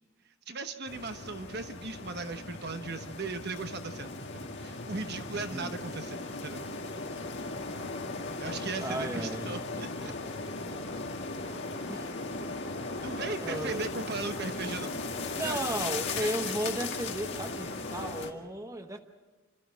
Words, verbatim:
Se tivesse tido animação, tivesse visto uma adaga espiritual na direção dele, eu teria gostado da cena. O ridículo é nada acontecendo, entendeu? Eu acho que essa ah, é a é. questão. Não vem defender comparando com R P G, não. Não, eu vou defender, sabe? Ah, eu defendo.